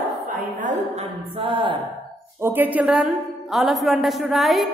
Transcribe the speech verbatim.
final answer. Okay children, all of you understood, right?